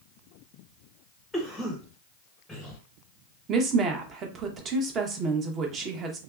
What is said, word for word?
Miss Mapp had put the two specimens of which she had